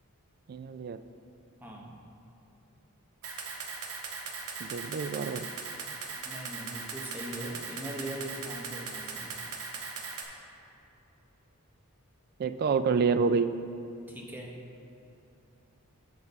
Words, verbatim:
Inhaler. हाँ। दोनों एक बार और। नहीं नहीं बिल्कुल सही है, इनर लेयर। एक तो आउटर लेयर हो गई। ठीक है।